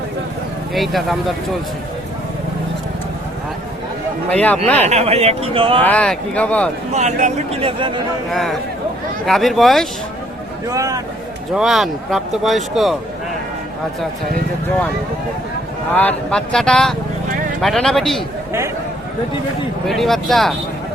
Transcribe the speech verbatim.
এইটা দাম দর চলছে। ভাইয়া আপনার? ভাইয়া কি খবর? হ্যাঁ কি খবর? হ্যাঁ গাভীর বয়স জোয়ান, প্রাপ্তবয়স্ক? আচ্ছা আচ্ছা, এই যে জোয়ান। আর বাচ্চাটা বেটা না বেটি? বেটি বেটি বেটি বাচ্চা।